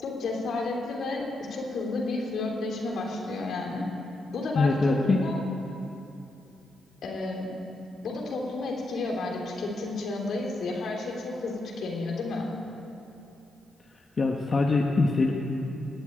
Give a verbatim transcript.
Çok cesaretli ve çok hızlı bir flörtleşme başlıyor yani. Bu da Evet, bence evet. Bir, toplumu e, bu da toplumu etkiliyor bence. Tüketim çağındayız ya, her şey çok hızlı tükeniyor, değil mi? ya sadece Instagram